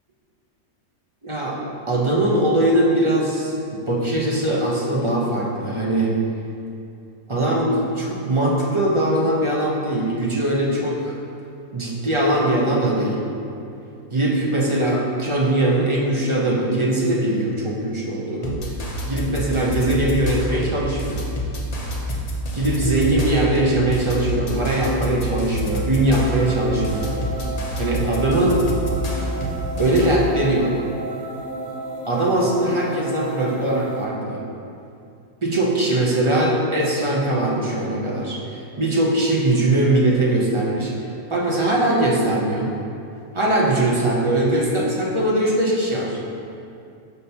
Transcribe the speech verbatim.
Ya adanın olayının biraz bakış açısı aslında daha farklı. Hani adam çok mantıklı davranan bir adam değil. Gücü öyle çok ciddiye alan bir adam da değil. Gidip mesela şu an dünyanın en güçlü adamı. Kendisi de biliyor çok güçlü olduğunu. Gidip mesela gezegeni yönetmeye çalışmıyor. Gidip zengin bir yerde yaşamaya çalışmıyor. Para yapmaya çalışmıyor. Ün yapmaya çalışmıyor. Hani adamın öyle dertleri yok. Adam aslında herkesten pratik olarak farklı. Birçok kişi mesela esrarka varmış şu ana kadar. Birçok kişi gücünü millete göstermiş. Bak mesela hala göstermiyor. Hala gücünü saklıyor. Göster saklamadığı üç beş kişi var.